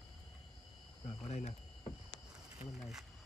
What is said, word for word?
Rồi vào đây nè, ở bên đây.